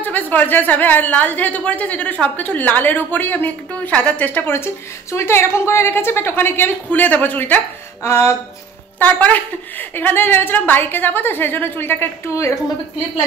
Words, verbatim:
বেশ গর্জাস হবে। আর লাল যেহেতু পড়েছে সেজন্য সবকিছু লালের উপরেই আমি একটু সাজার চেষ্টা করেছি। চুলটা এরকম করে রেখেছি, বাট ওখানে গিয়ে আমি খুলে দেবো চুলটা। তারপরে এখানে ভেবেছিলাম বাইকে যাবো, তো সেই জন্য চুলটাকে একটু এরকমভাবে ক্লিপ